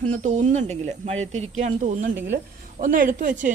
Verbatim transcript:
എന്ന് തോന്നുന്നുണ്ടെങ്കിൽ, മഴയത്തിരിക്കുകയാണെന്ന് തോന്നുന്നുണ്ടെങ്കിൽ ഒന്ന് എടുത്തു വെച്ച്